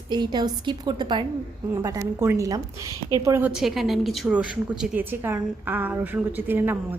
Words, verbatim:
এইটাও স্কিপ করতে পারেন, বাট আমি করে নিলাম। এরপরে হচ্ছে এখানে আমি কিছু রসুন কুচি দিয়েছি, কারণ রসুন কুচি দিলে না